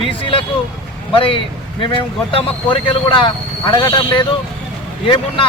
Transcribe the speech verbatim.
బీసీలకు మరి మేమేం గొంతమ్మ కోరికలు కూడా అడగటం లేదు. ఏమున్నా